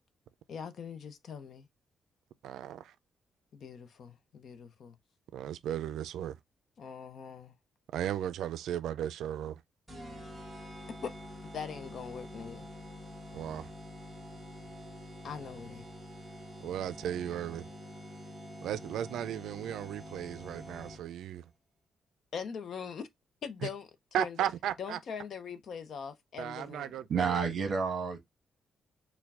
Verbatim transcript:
Y'all couldn't just tell me. Nah. Beautiful, beautiful. No, it's better this way. Uh-huh. I am gonna try to see about that show though. That ain't gonna work, nigga. Wow. I know it. What I tell you earlier. Let's let's not even. We on replays right now, so you in the room. don't turn the, don't turn the replays off. Nah, I'm not gonna. Nah, get all.